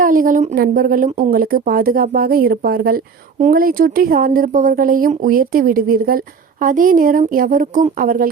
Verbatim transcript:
கூட்டாளிகளும் நண்பர்களும் உங்களுக்கு பாதுகாப்பாக இருப்பார்கள். உங்களை சுற்றி சார்ந்திருப்பவர்களையும் உயர்த்தி விடுவீர்கள். அதே நேரம் எவருக்கும் அவர்கள்